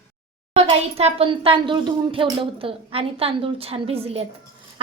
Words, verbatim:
बघा इथं आपण तांदूळ धुवून ठेवलं होतं आणि तांदूळ छान भिजलेत.